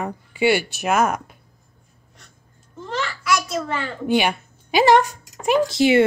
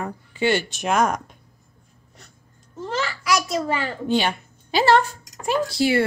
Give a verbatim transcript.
Good job. Yeah, enough. Thank you.